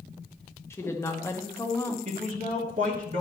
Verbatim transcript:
She did not let him go home. It was now quite dark.